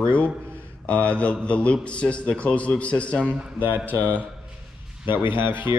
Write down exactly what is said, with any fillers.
through. Uh, the the loop system, the closed loop system that uh, that we have here.